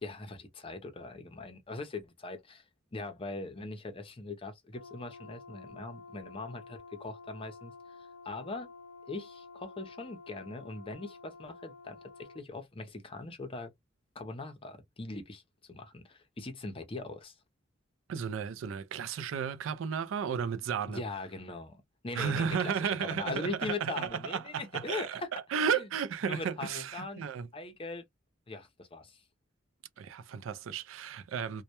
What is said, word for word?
Ja, einfach die Zeit oder allgemein. Was ist jetzt die Zeit? Ja, weil wenn ich halt essen will, gab's, gibt's immer schon Essen. Meine Mom, meine Mom hat halt gekocht dann meistens. Aber ich koche schon gerne und wenn ich was mache, dann tatsächlich oft mexikanisch oder Carbonara. Die liebe ich zu machen. Wie sieht's denn bei dir aus? So eine, so eine klassische Carbonara oder mit Sahne? Ja, genau. Nee, nee, nee, die klassische Carbonara. Also nicht die mit Sahne. Nee, nee, nee. Nur mit Parmesan, Ja. Eigelb. Ja, das war's. Ja, fantastisch. Ähm,